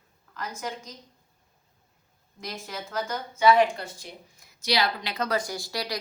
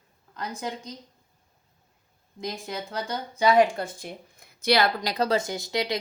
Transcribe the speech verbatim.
answer key દેશે અથવા તો જાહેર કરશે, જે આપણને ખબર છે સ્ટેટ